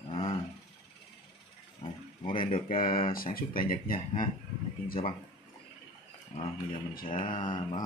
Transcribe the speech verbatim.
À, mẫu này được uh, sản xuất tại Nhật nha ha, kiên Sa Băng. À, bây giờ mình sẽ mở